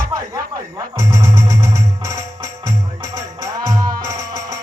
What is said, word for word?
पडल्या पडल्या